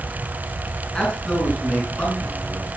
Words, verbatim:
As those make fun of you,